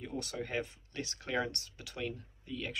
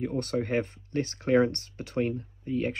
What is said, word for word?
You also have less clearance between the actual